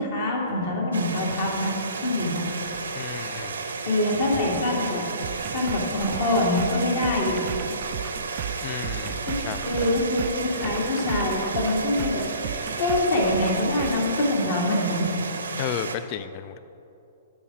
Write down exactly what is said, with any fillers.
เท้ารองเท้าต้องเป็นรองเท้าทับนะที่ดีนะเออถ้าใส่สั้นแบบสั้นแบบของพ่อเนี่ยก็ไม่ได้อยู่อืมครับเออผู้ชายผู้ชายแต่มันก็ไม่ได้เอ๊ะใส่ยังไงก็ได้นะมันก็รองเท้ามันเออก็จริงกันหมด